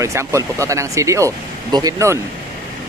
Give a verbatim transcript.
For example, pupunta ka ng C D O, Bukidnon.